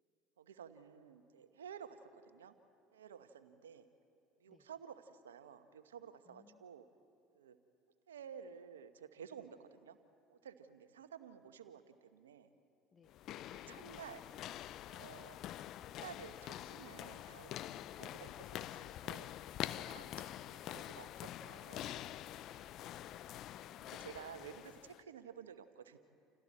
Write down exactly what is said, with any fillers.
거기서는 이제 해외로 갔었거든요. 해외로 갔었는데 미국 네. 서부로 갔었어요. 미국 서부로 갔어 음. 가지고 그 호텔을 제가 계속 옮겼거든요. 호텔을 계속 옮겨 상사분을 모시고 갔기 때문에 네. 정말 해야 될 게 제가 외국에서 체크인을 해본 적이 없거든요.